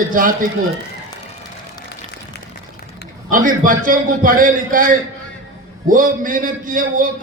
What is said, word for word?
जाति को। अभी बच्चों को पढ़े लिखाए, वो मेहनत किए, वो